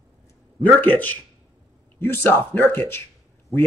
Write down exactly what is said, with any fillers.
Nurkic, Jusuf Nurkic.